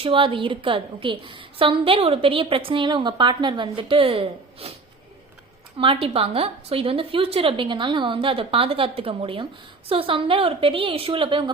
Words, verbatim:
இஷ்யூவாக அது இருக்காது. ஓகே, சம்தேர் ஒரு பெரிய பிரச்சனையில் உங்கள் பார்ட்னர் வந்துட்டு மாட்டிப்பாங்க. ஸோ இது வந்து ஃபியூச்சர் அப்படிங்கிறனால நம்ம வந்து அதை பாதுகாத்துக்க முடியும். ஸோ சம்தேர் ஒரு பெரிய இஷ்யூவில் போய் உங்கள்